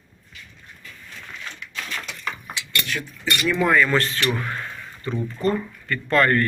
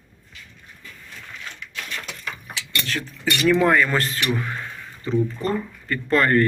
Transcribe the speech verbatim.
Значить, знімаємо цю трубку, підпалюємо.